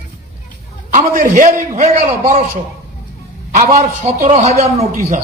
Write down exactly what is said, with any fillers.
আমাদের হিয়ারিং হয়ে গেল বারোশো, আবার সতেরো হাজার নোটিশ আছে।